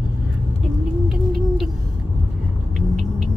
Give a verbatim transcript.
Ding ding ding ding ding. Ding ding ding.